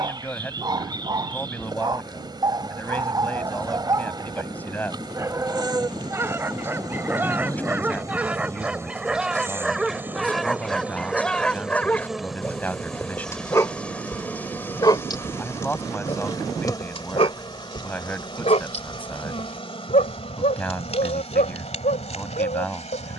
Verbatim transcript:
him go ahead and told me a little while ago. And they're raising blades all over camp. Anybody can see that. Without their permission. I had lost myself completely in work when I heard footsteps outside. Looked down at the busy figure. Going to be about